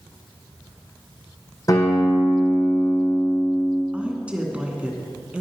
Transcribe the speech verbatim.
I did like it.